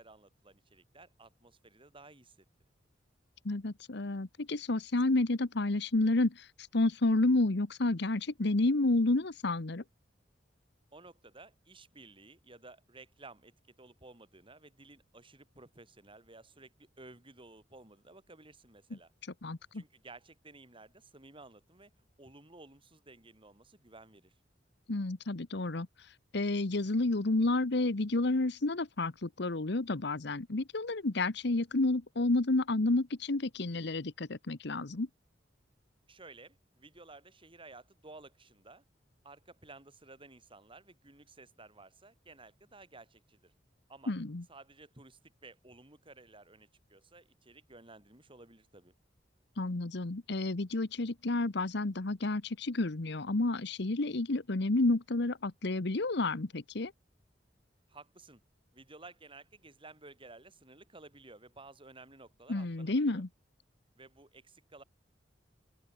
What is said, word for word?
anlatılan içerikler atmosferi de daha iyi hissettirir. Evet. Eee, peki sosyal medyada paylaşımların sponsorlu mu yoksa gerçek deneyim mi olduğunu nasıl anlarım? O noktada işbirliği ya da reklam etiketi olup olmadığına ve dilin aşırı profesyonel veya sürekli övgü dolu olup olmadığına bakabilirsin mesela. Çok mantıklı. Çünkü gerçek deneyimlerde samimi anlatım ve olumlu olumsuz dengenin olması güven verir. Hımm, tabii, doğru. Eee, yazılı yorumlar ve videolar arasında da farklılıklar oluyor da bazen. Videoların gerçeğe yakın olup olmadığını anlamak için peki nelere dikkat etmek lazım? Şöyle, videolarda şehir hayatı doğal akışında, arka planda sıradan insanlar ve günlük sesler varsa genellikle daha gerçekçidir. Ama Hımm. sadece turistik ve olumlu kareler öne çıkıyorsa içerik yönlendirilmiş olabilir tabii. Anladım. Eee, video içerikler bazen daha gerçekçi görünüyor ama şehirle ilgili önemli noktaları atlayabiliyorlar mı peki? Haklısın. Videolar genellikle gezilen bölgelerle sınırlı kalabiliyor ve bazı önemli noktalar Hımm, değil atlanabiliyor. mi? Ve bu eksik kalan